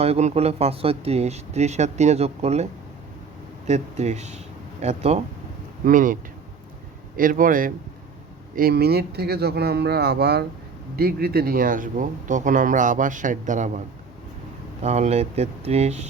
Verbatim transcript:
ছয় গুণ করলে পাঁচ ছয় ত্রিশ, ত্রিশ আর তিনে যোগ করলে তেত্রিশ এত মিনিট। এরপরে এই মিনিট থেকে যখন আমরা আবার ডিগ্রিতে নিয়ে আসব তখন আমরা আবার ষাট দ্বারা ভাগ, তাহলে তেত্রিশ